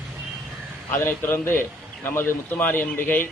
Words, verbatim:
அதனைத் தொடர்ந்து நமது முத்துமாரி அம்பிகை